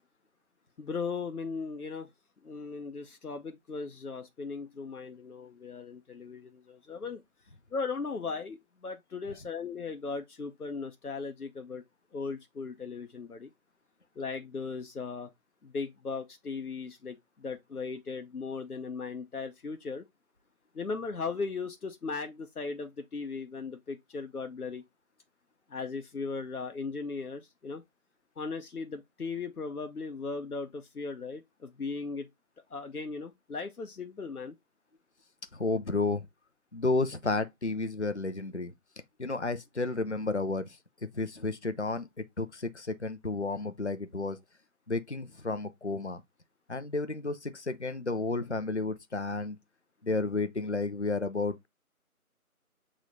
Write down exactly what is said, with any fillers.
Bro, I mean, you know, I mean, this topic was uh, spinning through mind. You know, we are in televisions also. I mean, bro, I don't know why, but today suddenly I got super nostalgic about old school television, buddy. Like those uh, big box T Vs, like that waited more than in my entire future. Remember how we used to smack the side of the T V when the picture got blurry, as if we were uh, engineers, you know. Honestly, the T V probably worked out of fear, right? Of being it uh, again, you know. Life was simple, man. Oh, bro, those fat T Vs were legendary. You know, I still remember ours. If we switched it on, it took six seconds to warm up like it was waking from a coma. And during those six seconds, the whole family would stand there waiting like we are about